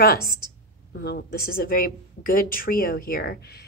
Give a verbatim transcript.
trust. Well, this is a very good trio here.